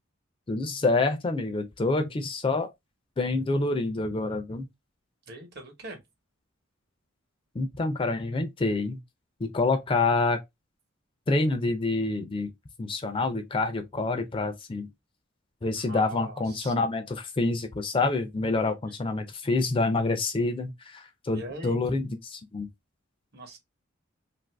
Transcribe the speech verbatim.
Tudo certo, amigo. Eu tô aqui só bem dolorido agora, viu? Eita, do quê? Então, cara, eu inventei de colocar treino de, de, de funcional, de cardio core, para assim, ver se dava um Nossa. condicionamento físico, sabe? Melhorar o condicionamento físico, dar uma emagrecida. Tô E aí? doloridíssimo. Nossa.